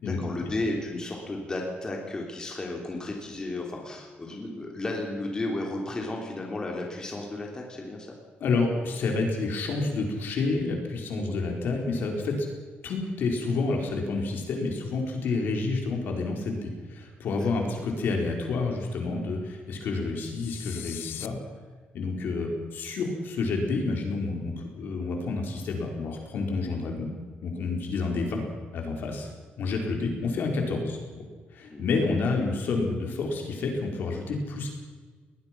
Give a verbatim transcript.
D'accord, le Et dé est une sorte d'attaque, heu, qui serait, heu, concrétisée, enfin, heu, là, le dé, ouais, représente finalement la la puissance de l'attaque, c'est bien ça? Alors, ça va être les chances de toucher, la puissance de l'attaque, mais ça en fait, tout est souvent alors ça dépend du système, mais souvent tout est régi justement par des lancers de dés. Pour avoir un D'accord. petit côté aléatoire justement de: «Est-ce que je réussis? Est-ce que je réussis pas?» Et donc, heu, sur ce jet de dés, imaginons donc, heu, on va prendre un système, bah, on va reprendre Donjons& Dragons, donc on utilise un dé vingt à vingt faces, on jette le dé, on fait un quatorze, bon, Mmh. mais on a une somme de force qui fait qu'on peut rajouter plus